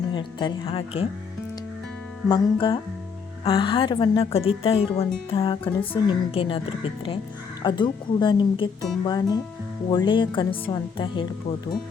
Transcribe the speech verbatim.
ಹೇಳ್ತಾರೆ. ಹಾಗೆ ಮಂಗ ಆಹಾರವನ್ನು ಕದೀತಾ ಇರುವಂತಹ ಕನಸು ನಿಮಗೇನಾದರೂ ಬಿದ್ದರೆ ಅದು ಕೂಡ ನಿಮಗೆ ತುಂಬಾ ಒಳ್ಳೆಯ ಕನಸು ಅಂತ ಹೇಳ್ಬೋದು.